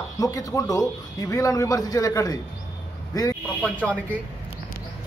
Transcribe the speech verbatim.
మొక్కించుకుంటూ ఈ వీళ్ళను విమర్శించేది ఎక్కడిది? దీనికి ప్రపంచానికి